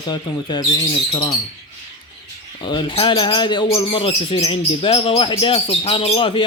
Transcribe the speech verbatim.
عليكم متابعين الكرام. الحالة هذه أول مرة تصير عندي، بيضة واحدة سبحان الله فيها